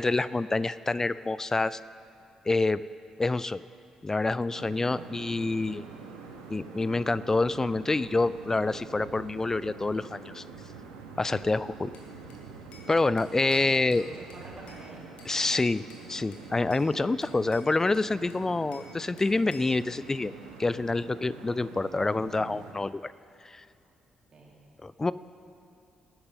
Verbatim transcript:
entre las montañas tan hermosas. Eh, es un sueño, la verdad es un sueño y, y, y me encantó en su momento y yo, la verdad, si fuera por mí, volvería todos los años a Saltea de Jujuy. Pero bueno, eh, sí, sí, hay, hay muchas, muchas cosas. Por lo menos te sentís como, te sentís bienvenido y te sentís bien, que al final es lo que, lo que importa, ¿verdad? Cuando te vas a un nuevo lugar. Como